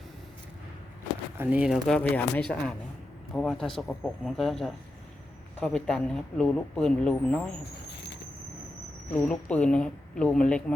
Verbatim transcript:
อันนี้เราก็พยายามให้สะอาดนะเพราะว่าถ้าสกปรกมันก็จะเข้าไปตันนะครับรูลูกปืนรูมันน้อยครับรูลูกปืนนะครับรูมันเล็ก